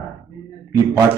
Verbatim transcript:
ఈ పార్టీ